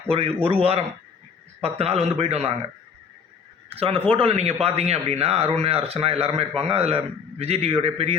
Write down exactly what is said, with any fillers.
ஒரு ஒரு வாரம் பத்து நாள் வந்து போயிட்டு வந்தாங்க. ஸோ அந்த ஃபோட்டோவில் நீங்கள் பார்த்தீங்க அப்படின்னா அருண், அர்ச்சனா எல்லாருமே இருப்பாங்க. அதில் விஜய் டிவியோடைய பெரிய